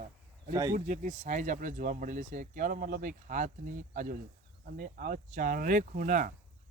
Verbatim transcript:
અઢી ફૂટ જેટલી સાઈઝ આપણે જોવા મળેલી છે. કહેવાનો મતલબ એક હાથની આજુબાજુ અને આ ચારે ખૂણા